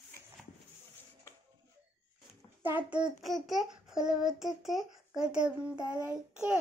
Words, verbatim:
Tatu tete, follow tete, go to the